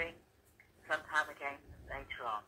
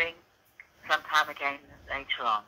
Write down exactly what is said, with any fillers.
sometime again later on.